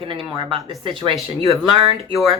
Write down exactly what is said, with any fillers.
anymore about this situation. You have learned your